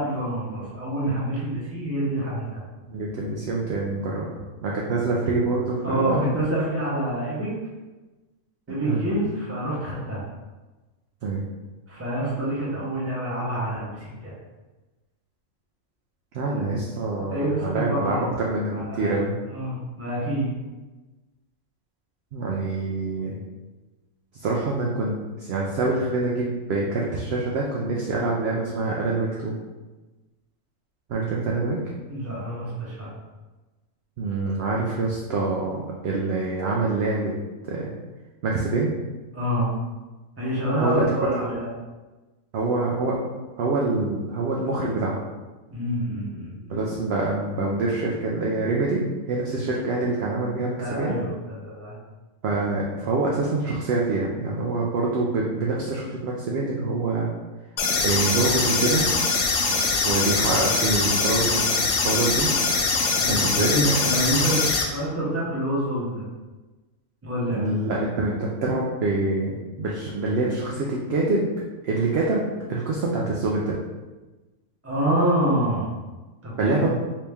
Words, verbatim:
فبس أول حمّال تلبسيه هي دي اللي حمّلتها. اللي بتلبسيها وأنتِ مجرّبة. آه كانت نازلة free برضه في آه، كانت نازلة free على epic epic إمم. games فرُحت خدتها. تمام. فيا اسطى دي كانت أول لعبة ألعبها على الPC بتاعي. لا أنا يا اسطى هي دي أنا لعبت ألعاب أكتر منّه بكتير أوي. إمم، ما أكيد. يعني الصراحة أنا كنت يعني السبب اللي خلّاني أجيب كارت الشاشة ده كنت نِفْسي ألعب لعبة اسمها Alan Wake two. عارف لعبة Alan Wake؟ لأ، أنا ما سمعتش عنها. إمم، عارف يا اسطى اللي عمل لعبة Max Payne؟ آه، هي شغّالة هو دلوقتي فتح والّا على إيه؟ هو هو هو ال هو المُخرج بتاعهم. إمم، إمم، إمم. خلاص بقى بقى مدير شركة اللي هي Remedy هي نفس الشركة يعني اللي كان عامل بيها Max Payne. أيوه، أيوه. ف فهو أساسًا شخصية فيها، يعني هو برضه ب بنفس شخصية Max Payne اللي هو آآ ضابط وكده وبيحقق في القضايا القضايا دي فاهم إزاي؟ يعني أنت الكاركتر بتاعك اللي هو الضابط ده اللي هو اللعبة. لأ أنت أنت بتلعب ب بالش باللي هي بشخصية الكاتب اللي كتب القصة بتاعة الضابط ده. آه، طب فاللعبة جامد.